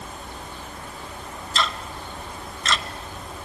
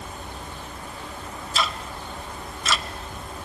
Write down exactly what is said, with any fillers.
(no speech)